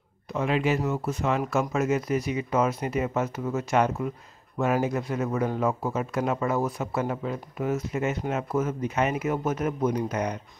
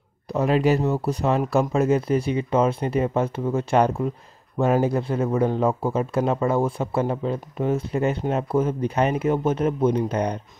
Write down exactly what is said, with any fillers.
तो alright guys, मेरे को कुछ सामान कम पड़ गए थे, जैसे कि टॉर्च नहीं थी मेरे पास, तो मेरे को चारकोल बनाने के लिए सबसे पहले वुडन लॉक को कट करना पड़ा, वो सब करना पड़ा। तो इसलिए गाइस मैंने आपको सब दिखाया नहीं कि बहुत ज़्यादा बोरिंग था यार।